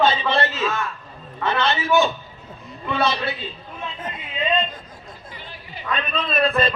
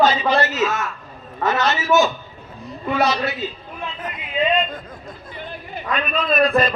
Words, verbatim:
भाजीपाला घे आणि अनिल भाऊ तू लाकडं घे आणि